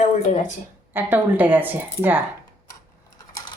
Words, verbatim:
উল্টে গেছে, একটা উল্টে গেছে। যা